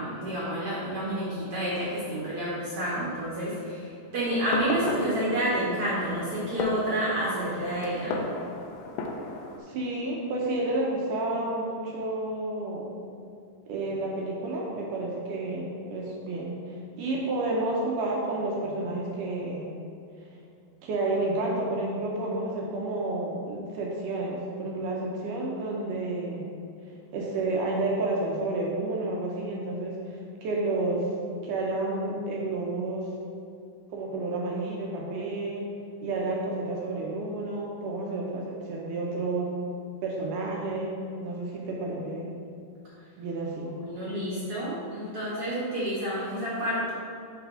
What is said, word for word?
Digamos, en la, la muñequita de ella que siempre le ha gustado. Entonces, tenía, a mí me surgió esa idea, le encanta, no sé qué otra hacerle a ella. Sí, pues si a ella le gusta mucho eh, la película, me parece que es bien. Y podemos jugar con los personajes que, que a ella le encanta. Por ejemplo, podemos hacer como secciones. Por ejemplo, la sección donde este, haya decoración sobre uno o algo así. Entonces, que los, que hayan eh, globos como color amarillo en papel y hayan cositas sobre el uno. Podemos hacer otra sección de otro personaje. No sé si te parece bien así. Bueno, listo. Entonces utilizamos esa parte